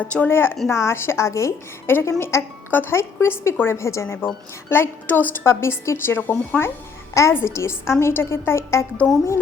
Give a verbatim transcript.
চলে না আসে আগেই এটাকে আমি এক কথায় ক্রিস্পি করে ভেজে নেব, লাইক টোস্ট বা বিস্কিট যেরকম হয় অ্যাজ ইট ইজ। আমি এটাকে তাই একদমই